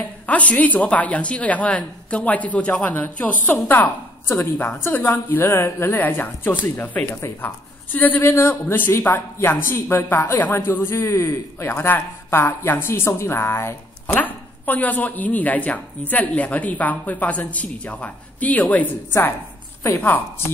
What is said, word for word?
然后血液怎么把氧气、二氧化碳跟外界做交换呢？就送到这个地方，这个地方以人类人类来讲，就是你的肺的肺泡。所以在这边呢，我们的血液把氧气不把二氧化碳丢出去，二氧化碳把氧气送进来。好啦，换句话说，以你来讲，你在两个地方会发生气体交换。第一个位置在肺泡及